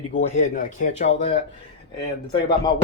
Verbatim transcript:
to go ahead and uh, catch all that. And the thing about my